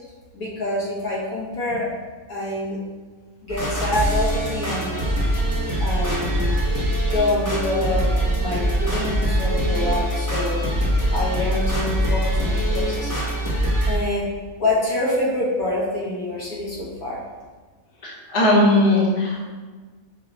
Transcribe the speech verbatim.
because if I compare, I get sad every time I go on the my dreams or the walk, so I learn to go to new places. And what's your favorite part of the university so far? Um,